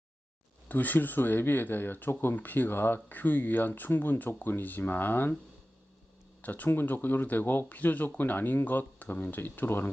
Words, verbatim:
두실수 애비에 대하여 조건 P가 Q에 의한 충분 조건이지만, 자, 충분 조건 요로 되고 필요 조건이 아닌 것, 그러면 이제 이쪽으로 가는